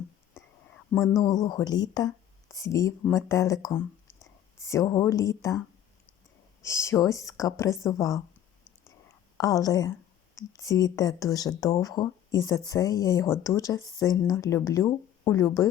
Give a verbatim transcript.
Минулого літа цвів метеликом, цього літа щось скапризував, але цвіте дуже довго, і за це я його дуже сильно люблю у любих